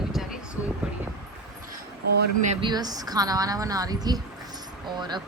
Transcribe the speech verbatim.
बेचारी सोई पड़ी है और मैं भी बस खाना वाना बना रही थी और अब